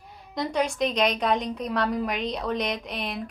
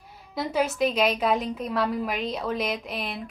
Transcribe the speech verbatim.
Nung Thursday, guys, galing kay Mami Maria ulit and